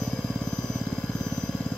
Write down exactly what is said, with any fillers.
(no speech)